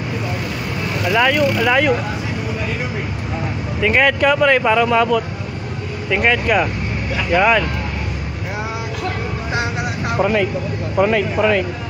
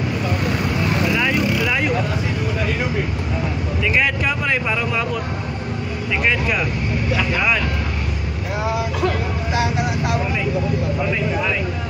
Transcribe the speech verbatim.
Malayo, malayo. Tingkahit ka pare para maabot. Tingkahit ka. Yan. Parnay, parnay, parnay.